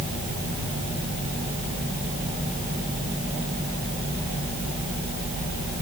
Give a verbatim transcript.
(no speech)